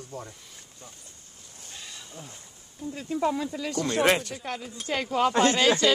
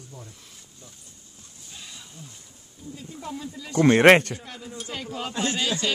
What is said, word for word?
Zboare. Da. Între timp am înțeles cum e rece. Care ziceai cu apa rece.